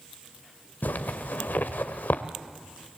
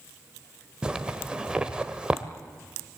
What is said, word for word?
(no speech)